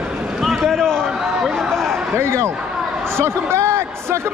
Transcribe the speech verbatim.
Keep that arm. Bring it back. There you go. Suck him back. Suck him